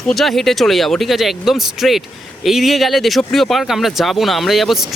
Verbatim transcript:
সোজা হেঁটে চলে যাবো, ঠিক আছে, একদম স্ট্রেট। এই দিকে গেলে দেশপ্রিয় পার্ক আমরা যাবো না, আমরা যাবো